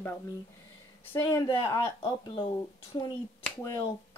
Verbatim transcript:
about me, saying that I upload twenty twelve